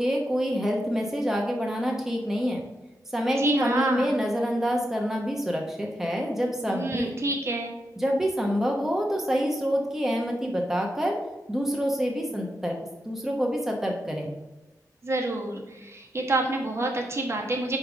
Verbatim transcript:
ये कोई health message आगे बढ़ाना ठीक नहीं है। समय की जी कमी में हाँ। नज़रअंदाज करना भी सुरक्षित है। जब सभी हुँ, ठीक है। जब भी संभव हो तो सही स्रोत की अहमति बताकर दूसरों से भी सतर्क दूसरों को भी सतर्क करें। ज़रूर। ये तो आपने बहुत अच्छी बातें मुझे